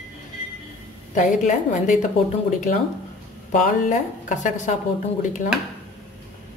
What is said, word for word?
தயிரில் வெந்தயத்தை போட்டும் குடிக்கலாம், பாலில் கசகசா போட்டும் குடிக்கலாம்.